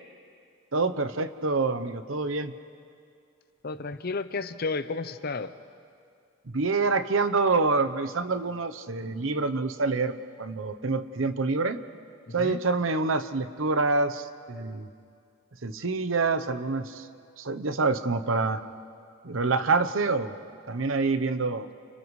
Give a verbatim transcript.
Todo perfecto, amigo, todo bien. Todo tranquilo. ¿Qué has hecho hoy? ¿Cómo has estado? Bien, aquí ando revisando algunos eh, libros, me gusta leer cuando tengo tiempo libre. O sea, y Ujú. echarme unas lecturas eh, sencillas, algunas, o sea, ya sabes, como para relajarse o también ahí viendo